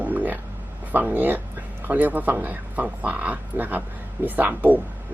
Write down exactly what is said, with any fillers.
เนี่ยฝั่งนี้เขาเรียกว่าฝั่งไหนฝั่งขวานะครับมีสามปุ่ม